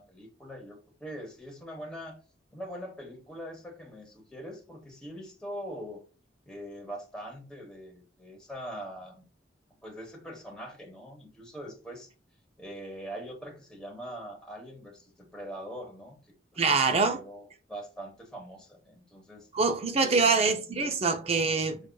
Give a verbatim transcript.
película y yo creo que sí es una buena, una buena película esa que me sugieres, porque sí he visto eh, bastante de, de esa, pues de ese personaje, ¿no? Incluso después eh, hay otra que se llama Alien versus Depredador, ¿no? Que también Claro. quedó bastante famosa. Entonces, Ju- Justo te iba a eh, decir eso, que